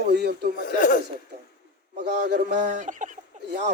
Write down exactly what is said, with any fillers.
वही अब तो मैं क्या कर सकता हूँ। मगर अगर मैं यहाँ